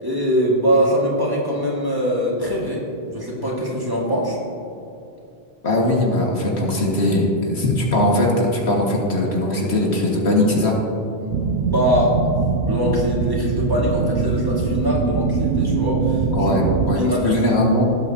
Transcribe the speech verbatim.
Et bah, ça me paraît quand même euh, très vrai. Je sais pas qu'est-ce que tu en penses. Bah oui, bah en fait, l'anxiété, c'est- tu parles en fait, tu parles en fait de, de l'anxiété, les crises de panique, c'est ça? Bah, l'anxiété, les crises de panique, en fait, c'est le stade final de l'anxiété, tu vois. Ouais, Genre, ouais, on parce a que généralement,